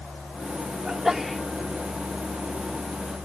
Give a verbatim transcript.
(no speech)